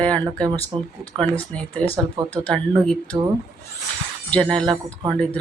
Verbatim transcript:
ಹಣ್ಣು ಕೈ ಮಾಡಿಸ್ಕೊಂಡು ಕೂತ್ಕೊಂಡ್ವಿ ಸ್ನೇಹಿತರೆ. ಸ್ವಲ್ಪ ಹೊತ್ತು ತಣ್ಣಗಿತ್ತು, ಜನ ಎಲ್ಲ ಕೂತ್ಕೊಂಡಿದ್ರು.